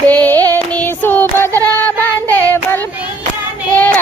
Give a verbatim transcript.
બેની સુભદ્રા બાંધે બલરામ